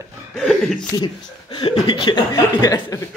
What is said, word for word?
It seems you can, yes.